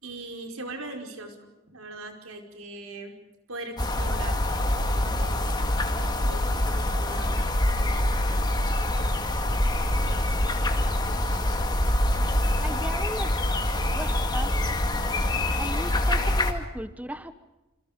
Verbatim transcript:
y se vuelve delicioso. La verdad que hay que poder explorar. Allá donde tú estás, hay un centro de cultura japonesa.